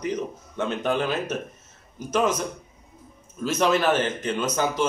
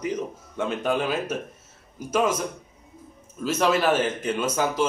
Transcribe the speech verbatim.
partido, lamentablemente. Entonces, Luis Abinader, que no es santo